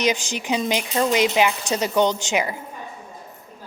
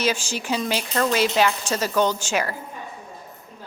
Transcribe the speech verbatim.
if she can make her way back to the gold chair.